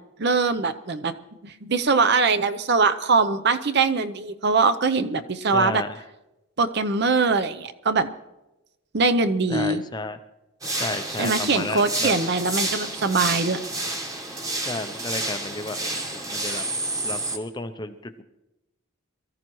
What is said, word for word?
เริ่มแบบเหมือนแบบวิศวะอะไรนะวิศวะคอมป้าที่ได้เงินดีเพราะว่าออกก็เห็นแบบวิศใช่วะแบบโปรแกรมเมอร์อะไรเงี้ยก็แบบได้เงินดีใช่ใช่ใช่ใช่ใช่ไหมประเขียนมาณนั้นโค้ดเขีแบบยนอะไรแล้วมันก็แบบสบายด้วยใช่มันก็เลยกลายเป็นที่ว่ามันจะรับรับรู้ตรงจุดจุด